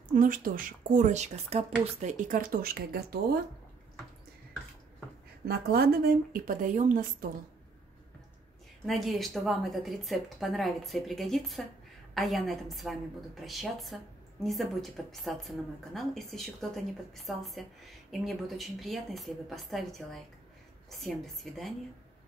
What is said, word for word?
Ну что ж, курочка с капустой и картошкой готова. Накладываем и подаем на стол. Надеюсь, что вам этот рецепт понравится и пригодится. А я на этом с вами буду прощаться. Не забудьте подписаться на мой канал, если еще кто-то не подписался. И мне будет очень приятно, если вы поставите лайк. Всем до свидания.